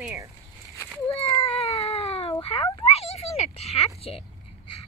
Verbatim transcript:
There. Wow, how do I even attach it?